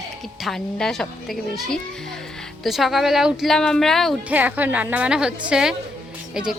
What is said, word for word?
কি ঠান্ডা সব থেকে বেশি। তো সকালবেলা উঠলাম আমরা, উঠে এখন রান্নাবান্না হচ্ছে। এই যে